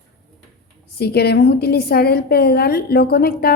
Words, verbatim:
Si queremos utilizar el pedal, lo conectamos